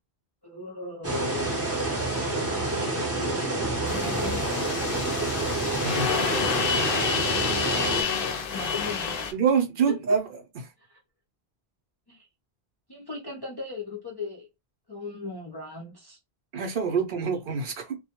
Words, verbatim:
Go shoot up. ¿Quién fue el cantante del grupo de Common Grounds? A ese grupo no lo conozco.